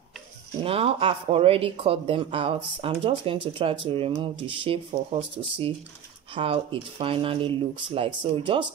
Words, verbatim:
Now I've already cut them out. I'm just going to try to remove the shape for us to see how it finally looks like. So just